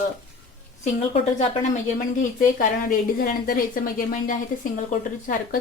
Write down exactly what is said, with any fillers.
single कटोरीचं आपल्याला measurement घ्यायचं आहे, कारण रेडी झाल्यानंतर ह्याचं मेजरमेंट जे आहे ते सिंगल कटोरी सारखंच